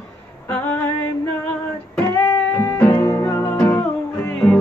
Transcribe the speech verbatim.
I'm not